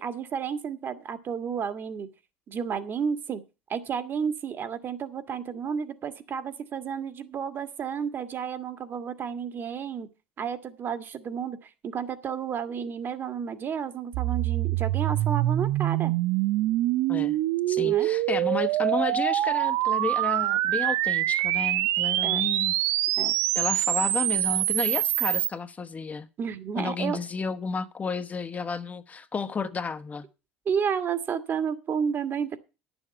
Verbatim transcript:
A diferença entre a Tolu, a Amy, de uma Lindsay é que a Lindsay, ela tenta votar em todo mundo e depois ficava se fazendo de boba santa, de ai, eu nunca vou votar em ninguém, ai, eu tô do lado de todo mundo. Enquanto a Tolu, a Winnie e mesmo a Mama Jay, elas não gostavam de, de alguém, elas falavam na cara. É, sim. Né? É, a Mama, a Mama Jay, acho que era, ela era, bem, era bem autêntica, né? Ela era é. bem... É. Ela falava mesmo, ela não queria... E as caras que ela fazia? Quando é, alguém eu... dizia alguma coisa e ela não concordava. E ela soltando pum, dando a